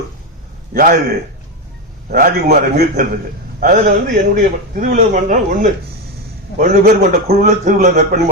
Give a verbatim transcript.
யாரு ராஜகுமாரை மீட்கிறதுக்கு. அதுல வந்து என்னுடைய திருவிழா மன்றம் ஒண்ணு ஒண்ணு பேர் கொண்ட குழுவில் திருவிழா பண்ணி